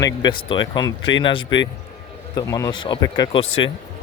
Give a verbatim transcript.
অনেক ব্যস্ত, এখন ট্রেন আসবে তো মানুষ অপেক্ষা করছে।